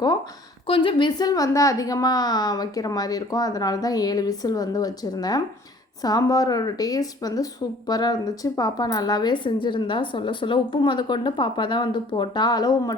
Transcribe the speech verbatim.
இருக்கும். கொஞ்சம் விசில் வந்து அதிகமாக வைக்கிற மாதிரி இருக்கும், அதனால தான் ஏழு விசில் வந்து வச்சுருந்தேன். சாம்பாரோட டேஸ்ட் வந்து சூப்பராக இருந்துச்சு. பாப்பா நல்லாவே செஞ்சுருந்தா, சொல்ல சொல்ல உப்பு முதற்கொண்டு பாப்பா தான் வந்து போட்டால். அளவு மட்டும்